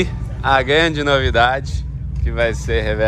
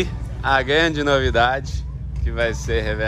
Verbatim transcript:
A grande novidade que vai ser revelada.